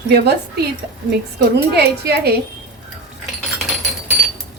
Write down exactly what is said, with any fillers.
व्यवस्थित मिक्स करून घ्यायची आहे।